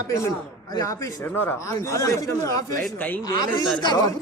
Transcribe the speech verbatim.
అది ఆపేసి